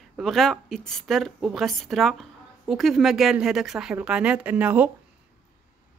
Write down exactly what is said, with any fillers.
بغى يتستر وبغى الستره. وكيف ما قال هذاك صاحب القناه انه